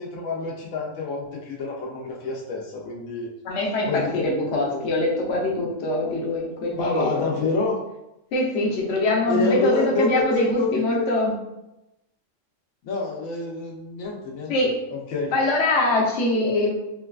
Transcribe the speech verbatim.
e trovarmi tante volte più della pornografia stessa, quindi... A me fa impazzire Bukowski, ho letto quasi tutto di lui, quindi... Ma va, davvero? Sì, sì, ci troviamo, eh, vedo, vedo che abbiamo dei gusti molto... No, eh, niente, niente. Sì, okay. Allora ci